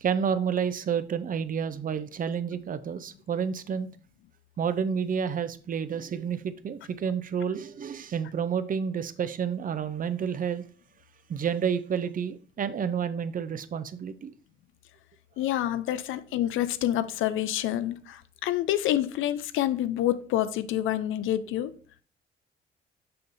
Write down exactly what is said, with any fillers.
can normalize certain ideas while challenging others. For instance, modern media has played a significant role in promoting discussion around mental health, gender equality, and environmental responsibility. Yeah, that's an interesting observation. And this influence can be both positive and negative.